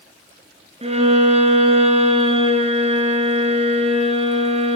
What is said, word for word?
Mm.